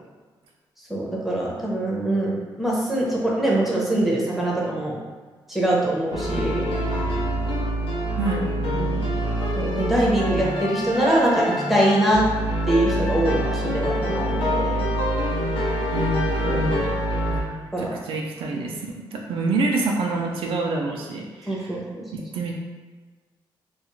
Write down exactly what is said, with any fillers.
そう、だから多分、ま、すんそこにね、もちろん住んでる魚とかも違うと思うし。はい。そう、で、ダイビングやってる人なら、なんか行きたいなっていう人が多い場所ではあるので。うん。だから。めちゃくちゃ行きたいです。たぶん見れる魚も違うだろうし。そうそうそうそう。行ってみ